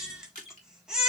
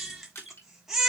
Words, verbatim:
(no speech)